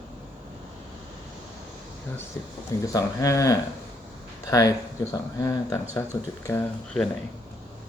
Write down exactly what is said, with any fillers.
เก้าสิบ หนึ่งจุดสองห้า ไทย ศูนย์จุดสองห้า ต่างชาติ ศูนย์จุดเก้า คือไหน